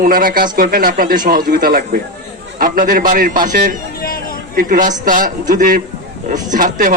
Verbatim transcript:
ওনারা কাজ করবেন, আপনাদের সহযোগিতা লাগবে। আপনাদের বাড়ির পাশের একটু রাস্তা যদি ছাড়তে হয়